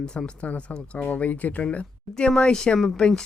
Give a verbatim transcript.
സംസ്ഥാന സർക്കാർ അറിയിച്ചിട്ടുണ്ട്. കൃത്യമായി ക്ഷമ പെൻഷൻ